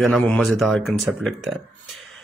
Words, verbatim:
जो है ना वो मज़ेदार कंसेप्ट लगता है।